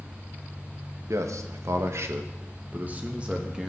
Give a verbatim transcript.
Yes, I thought I should, but as soon as I began